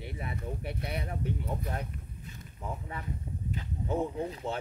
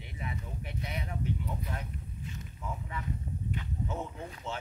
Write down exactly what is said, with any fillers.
Vậy là tụ cây tre đó bị một rồi, một năm thu thu bền.